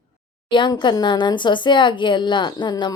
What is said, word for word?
ಪ್ರಿಯಾಂಕನ್ನ ನನ್ನ ಸೊಸೆಯಾಗಿ ಅಲ್ಲ, ನನ್ನ